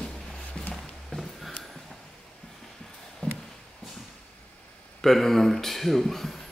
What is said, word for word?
Bedroom number two.